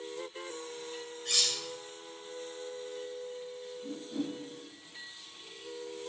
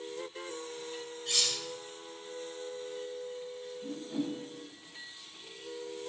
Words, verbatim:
(no speech)